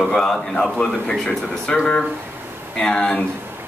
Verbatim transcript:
We'll go out and upload the picture to the server, and